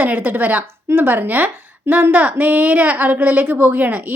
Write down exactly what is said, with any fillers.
ഞാൻ എടുത്തിട്ട് വരാം എന്ന് പറഞ്ഞ് നന്ദ നേരെ അടുക്കളയിലേക്ക് പോവുകയാണ്. ഈ